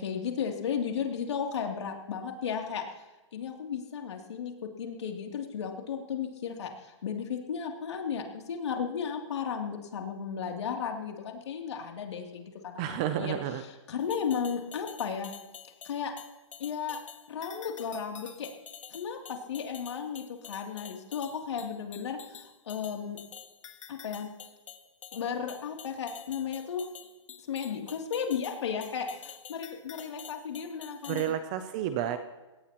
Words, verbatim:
kayak gitu ya. Sebenarnya jujur di situ aku kayak berat banget ya, kayak, "Ini aku bisa nggak sih ngikutin kayak gini?" Terus juga aku tuh waktu mikir kayak, "Benefit-nya apaan ya? Maksudnya ngaruhnya apa rambut sama pembelajaran?" Gitu kan, kayaknya nggak ada deh kayak gitu kan aku pikir. Karena emang apa ya, kayak ya rambut loh, rambut kayak kenapa sih emang gitu kan. Nah di situ aku kayak bener-bener, mmm, apa ya, ber apa ya, kayak namanya tuh semedi bukan semedi, apa ya, kayak meri merelaksasi diri, menenangkan diri. Berelaksasi, baik.